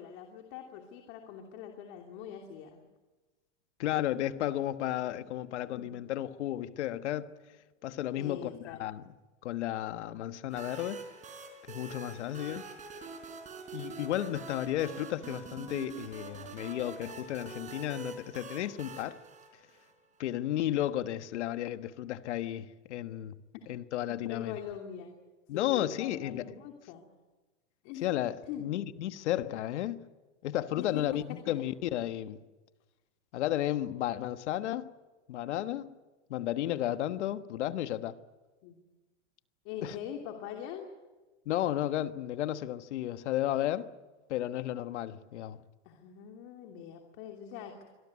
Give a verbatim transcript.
La fruta de por sí para comértela sola es muy ácida. Claro, es para, como para, como para condimentar un jugo, ¿viste? Acá pasa lo mismo con Exacto. la, con la manzana verde, que es mucho más ácida. Y igual nuestra variedad de frutas es bastante eh, mediocre, justo en Argentina. No te- o sea, tenés un par, pero ni loco tenés la variedad de frutas que hay en, en toda En Latinoamérica. Colombia. No, Sí, sí, acá hay eh, mucha. sí, a la- ni, ni cerca, ¿eh? Esta fruta no la vi nunca en mi vida. Y acá tenés ba- manzana, banana, mandarina cada tanto, durazno y ya está. ¿En serio? ¿Y papaya? No, no, acá, de acá no se consigue. O sea, debe haber, pero no es lo normal, digamos. Ah, vea pues, o sea,